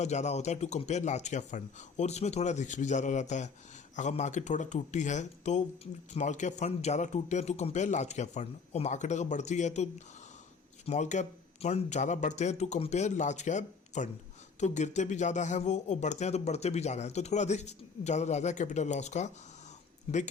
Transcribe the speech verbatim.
ज़्यादा होता है to compare large cap fund, और उसमें थोड़ा रिस्क भी ज़्यादा रहता है। अगर मार्केट थोड़ा टूटती है तो स्मॉल कैप फंड ज़्यादा टूटते हैं to compare large cap fund, और मार्केट अगर बढ़ती है तो स्मॉल कैप फंड ज़्यादा बढ़ते हैं to compare large cap fund. तो गिरते भी ज़्यादा हैं वो, और बढ़ते हैं तो बढ़ते भी ज़्यादा हैं, तो थोड़ा रिस्क ज़्यादा रहता है कैपिटल लॉस का। देखिए